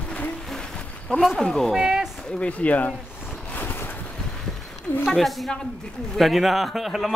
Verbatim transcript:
Kemanten kok? Wis ya. Wis. Dadi